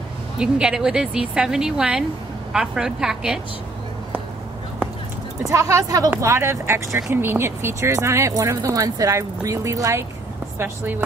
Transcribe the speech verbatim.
You can get it with a Z seventy-one off-road package. The Tahoes have a lot of extra convenient features on it. One of the ones that I really like, especially with